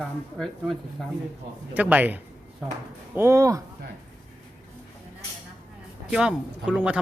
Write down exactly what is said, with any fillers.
สามเอ้ยวันที่สามจักใบสองโอ้คิดว่าคุณลุงมาทำ